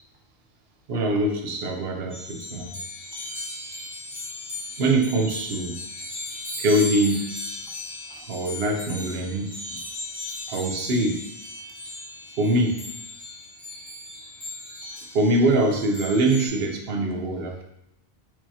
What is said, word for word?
What I would love to say about that is uh, when it comes to healthy or lifelong learning, I would say for me, for me, what I would say is that learning should expand your world.